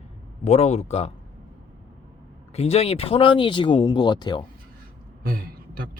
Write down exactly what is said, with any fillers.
뭐라 그럴까, 굉장히 편안히 지금 온 것 같아요. 네, 딱